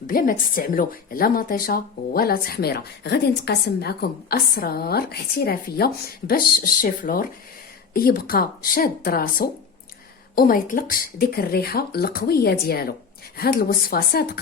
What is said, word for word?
بلا ما تستعملوا لا مطيشه ولا تحميره. غادي نتقاسم معكم اسرار احترافيه باش الشيفلور يبقى شاد راسو وما يطلقش ديك الريحه القويه ديالو. هاد الوصفه صادقه